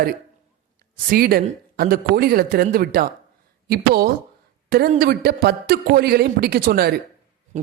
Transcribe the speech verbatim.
சீடன் அந்த கோழிகளை திறந்து விட்டான். இப்போ திறந்து விட்ட பத்து கோழிகளையும் பிடிக்க சொன்னாரு.